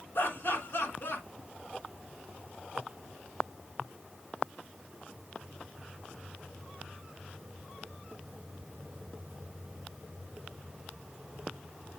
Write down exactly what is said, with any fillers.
(no speech)